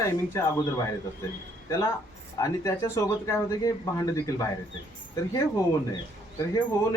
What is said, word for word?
टायमिंगच्या अगोदर बाहेर येत असते त्याला, आणि त्याच्यासोबत काय होतं की भांडं देखील बाहेर येते. तर हे होऊ नये. तर हे होऊ नये